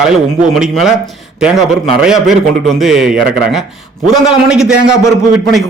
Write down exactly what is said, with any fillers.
காலையில் ஒம்பது மணிக்கு மேலே தேங்காய் பருப்பு நிறையா பேர் கொண்டுட்டு வந்து இறக்குறாங்க. புதன்கிழமை மணிக்கு தேங்காய் பருப்பு விற்பனைக்கு